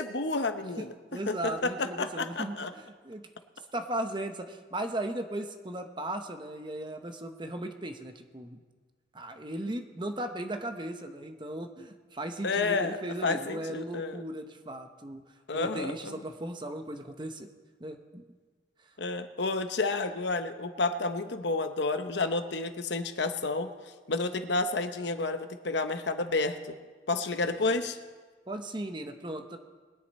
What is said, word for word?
burra, menina. Exato. O que você tá fazendo? Mas aí depois, quando passa, né? E aí a pessoa realmente pensa, né? Tipo, ah, ele não tá bem da cabeça, né? Então faz sentido é, que ele fez faz ali, sentido, não é loucura, é. de fato. Não uhum. deixa só pra forçar alguma coisa a acontecer, né? É. Ô, Thiago, olha, o papo tá muito bom, adoro. Já anotei aqui sua indicação, mas eu vou ter que dar uma saidinha agora, vou ter que pegar o mercado aberto. Posso te ligar depois? Pode sim, Nina, pronto.